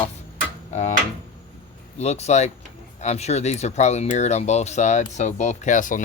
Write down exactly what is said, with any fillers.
Um, looks like, I'm sure these are probably mirrored on both sides, so both Castle